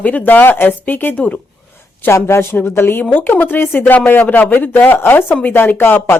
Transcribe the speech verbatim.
ವಿರುದ್ಧ ಎಸ್ಪಿಗೆ ದೂರು. ಚಾಮರಾಜನಗರದಲ್ಲಿ ಮುಖ್ಯಮಂತ್ರಿ ಸಿದ್ದರಾಮಯ್ಯ ಅವರ ವಿರುದ್ಧ ಅಸಂವಿಧಾನಿಕ